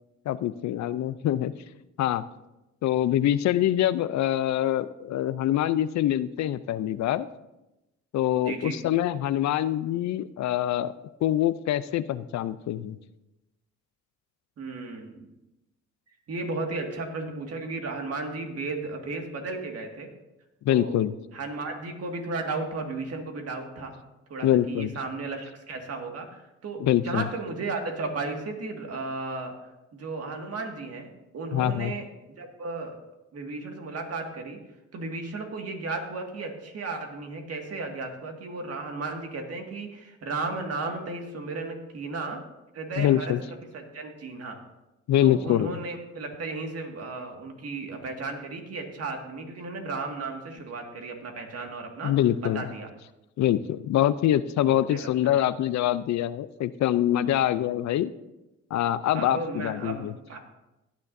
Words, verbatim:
क्या पूछें ऑलमोस्ट हाँ। तो विभीषण जी जब अ, अ, हनुमान जी से मिलते हैं पहली बार, तो जी जी। उस समय हनुमान जी अ, को वो कैसे पहचानते हैं? हम्म। ये बहुत ही अच्छा प्रश्न पूछा, क्योंकि हनुमान जी वेद भेष बदल के गए थे। तो बिल्कुल हनुमान जी को भी थोड़ा डाउट था और विभीषण को भी डाउट था थोड़ा सा कि ये बिल्कुल सामने वाला शख्स कैसा होगा। तो जहां बिल्कुल। तक मुझे याद है चौपाई से थी, आ, जो हनुमान जी हैं हाँ उन्होंने हाँ जब अ, विभीषण से मुलाकात करी, तो विभीषण को ये ज्ञात हुआ कि ये अच्छे आदमी हैं। कैसे अज्ञात हुआ कि वो रा- हनुमान जी कहते हैं कि राम नाम तहि सुमिरन कीना, हृदय बिल्कुल हर्ष कपि सज्जन चीन्हा। तो बिल्कुल उन्होंने, मुझे लगता है यहीं से अ, उनकी पहचान करी कि अच्छा आदमी, क्योंकि उन्होंने राम नाम से शुरुआत करी अपना पहचान और अपना बिल्कुल पता दिया। बिल्कुल। बहुत ही अच्छा, तो बहुत ही मुझे लगता सुंदर है। आपने जवाब दिया है, एकदम मजा आ गया भाई। आ, अब अब आपकी मैं बारी अब है।